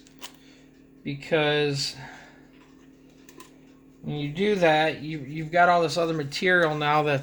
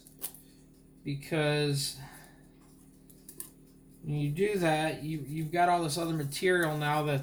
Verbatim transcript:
because when you do that, you, you've got all this other material now that